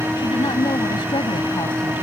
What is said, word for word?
She did not know what a struggling costume